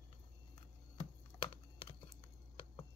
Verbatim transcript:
(no speech)